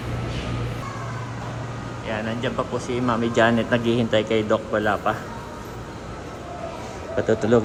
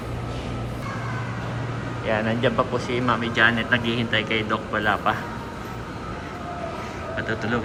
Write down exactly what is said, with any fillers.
Yan, nandiyan pa po si Mami Janet, naghihintay kay Doc, wala pa. Patutulog.